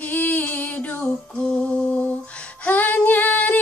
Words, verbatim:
hidupku.